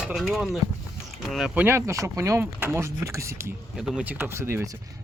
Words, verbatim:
розпространених. Понятно, що по ньому можуть бути косяки. Я думаю, TikTok все дивиться.